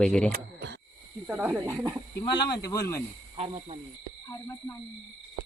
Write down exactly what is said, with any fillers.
वगैरे ती मला म्हणते बोल म्हणे फार्मत मान्य फार्मत मान्य